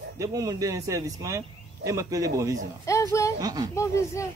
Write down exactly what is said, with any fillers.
De bon monde bien service man, et m'a que les bons visions. Eh vrai? Bon vision.